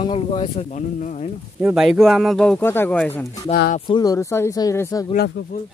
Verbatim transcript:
जंगल गएछ भन्नु न हैन यो भाइको आमा बाउ कता गएछन् बा फुलहरु सही सही रहेछ गुलाबको फुल